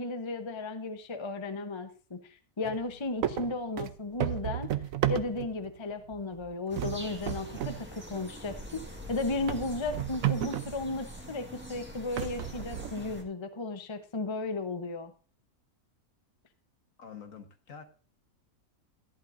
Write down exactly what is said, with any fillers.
İngilizce ya da herhangi bir şey öğrenemezsin. Yani o şeyin içinde olmasın. Bu yüzden ya dediğin gibi telefonla böyle uygulama üzerinden tıkır tıkır konuşacaksın. Ya da birini bulacaksın, uzun süre onunla sürekli sürekli böyle yaşayacaksın, yüz yüze konuşacaksın. Böyle oluyor. Anladım. Ya